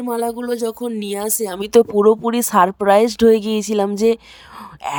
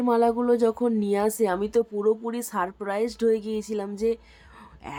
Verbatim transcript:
মালাগুলো যখন নিয়ে আসে আমি তো পুরোপুরি সারপ্রাইজড হয়ে গিয়েছিলাম যে